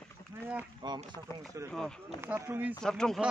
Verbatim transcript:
사풍 사풍